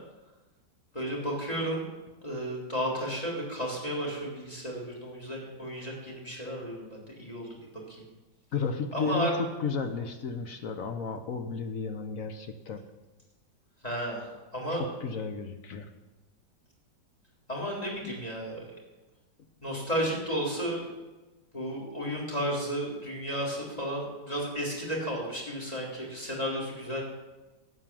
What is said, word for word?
Böyle bakıyorum e, dağa taşlara ve kasmaya başlıyor bilgisayarda birden. O yüzden oynayacak yeni bir şeyler arıyorum ben de. İyi oldu bir bakayım. Ama Grafiklerini çok güzelleştirmişler ama Oblivion'ın gerçekten he, çok ama güzel gözüküyor. ama ne bileyim ya, nostaljik de olsa bu oyun tarzı, dünyası falan biraz eskide kalmış gibi sanki. Senaryosu güzel.